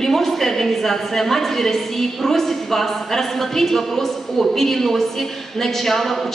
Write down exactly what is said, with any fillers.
Приморская организация «Матери России» просит вас рассмотреть вопрос о переносе начала учебы.